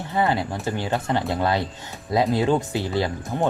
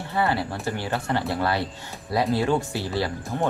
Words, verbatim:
ห้าเนี่ยมันจะมีลักษณะอย่างไรและมีรูปสี่เหลี่ยมอยู่ทั้งหมด